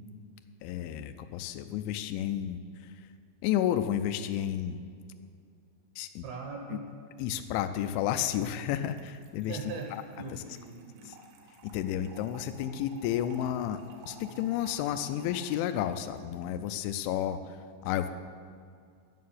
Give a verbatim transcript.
É, que eu posso ser? Vou investir em, em ouro, vou investir em, em isso, prata, eu ia falar silver. Investir em prata, essas coisas. Entendeu? Então você tem que ter uma. Você tem que ter uma noção assim, investir legal, sabe? Não é você só. Ah, eu